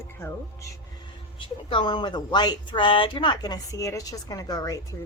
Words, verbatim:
the coach. I'm just going to go in with a white thread. You're not going to see it. It's just going to go right through